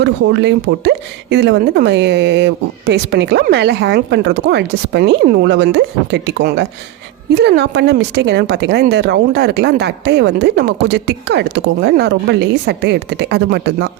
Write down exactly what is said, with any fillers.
ஒரு ஹோல்லையும் போட்டு இதில் வந்து நம்ம பேஸ்ட் பண்ணிக்கலாம். மேலே ஹேங் பண்ணுறதுக்கும் அட்ஜஸ்ட் பண்ணி நூலை வந்து கட்டிக்கோங்க. இதில் நான் பண்ண மிஸ்டேக் என்னென்னு பார்த்தீங்கன்னா, இந்த ரவுண்டாக இருக்குல்ல அந்த அட்டையை வந்து நம்ம கொஞ்சம் திக்காக எடுத்துக்கோங்க. நான் ரொம்ப லேஸ் அட்டையை எடுத்துகிட்டேன், அது மட்டும்தான்.